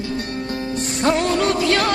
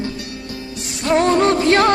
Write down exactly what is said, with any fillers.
Savunup ya